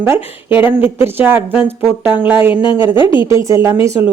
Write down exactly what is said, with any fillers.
Number, இடம் வித்துருச்சா, advance போட்டாங்களா என்னங்கிறத டீட்டெயில்ஸ் எல்லாமே சொல்லுவாங்க.